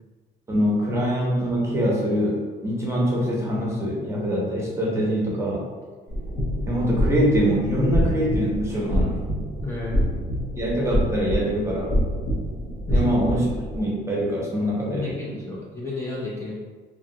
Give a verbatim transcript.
そのクライアントのケアする、一番直接話す役だったり、ストラテジーとか、でもっとクリエイティブもいろんなクリエイティブの部署があるの。えやりたかったらやれるから。で、まあ、面白い人もいっぱいいるから、その中で。選んでいけるのそれは。自分で選んでいける。